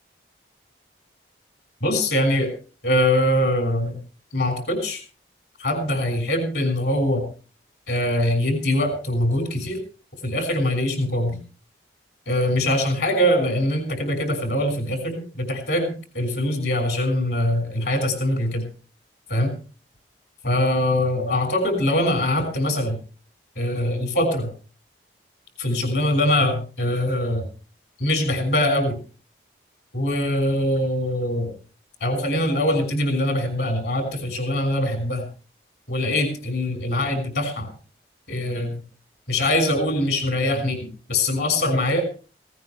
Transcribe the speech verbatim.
بص يعني آه ما اعتقدش حد هيحب ان هو آه يدي وقت ومجهود كتير وفي الاخر ما يلاقيش مقابل. آه مش عشان حاجه، لان انت كده كده في الاول وفي الاخر بتحتاج الفلوس دي علشان آه الحياه تستمر كده. فاهم؟ فاعتقد لو انا قعدت مثلا آه الفتره في الشغلانه اللي انا آه مش بحبها قوي، و او خلينا الاول نبتدي باللي انا بحبها. انا قعدت في الشغلانه اللي انا بحبها ولقيت ال- العائد بتاعها آه، مش عايز اقول مش مريحني بس مأثر معايا.